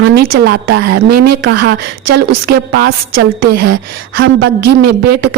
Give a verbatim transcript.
कहानी चलाता है। मैंने कहा चल उसके पास चलते हैं। हम बग्गी में बैठ